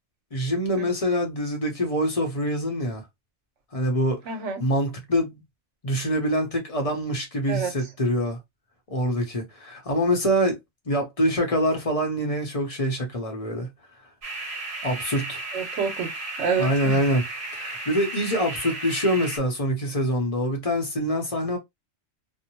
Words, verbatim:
Şimdi Hı. mesela dizideki Voice of Reason ya. Hani bu Hı hı. mantıklı düşünebilen tek adammış gibi Evet. hissettiriyor oradaki. Ama mesela yaptığı şakalar falan yine çok şey şakalar böyle. Absürt. Ortaokul. Evet. Aynen aynen. Bir de iyice absürtleşiyor mesela son iki sezonda. O bir tane silinen sahne